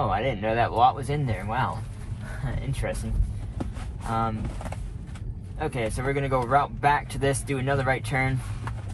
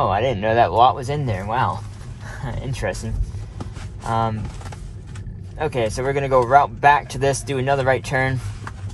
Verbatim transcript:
Oh, I didn't know that lot was in there. Wow. Interesting. Um, okay, so we're going to go route back to this, do another right turn.